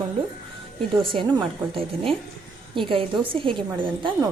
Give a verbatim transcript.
ಕೊಂಡು ಈ ದೋಸೆಯನ್ನು ಮಾಡ್ಕೊಳ್ತಾ ಇದ್ದೇನೆ. ಈಗ ಈ ದೋಸೆ ಹೇಗೆ ಮಾಡೋದಂತ ನೋಡಿ.